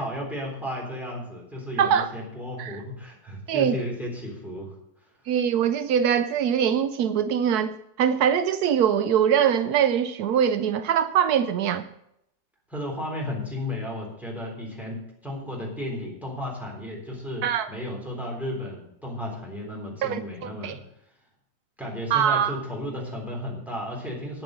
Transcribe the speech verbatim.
好又变坏这样子，就是有一些波幅，就是有对，一些起伏。对，我就觉得这有点阴晴不定啊，反反正就是有有让人耐人寻味的地方。它的画面怎么样？它的画面很精美啊，我觉得以前中国的电影动画产业就是没有做到日本动画产业那么这么精美，那么精美感觉现在是啊？投入的成本很大，而且听说。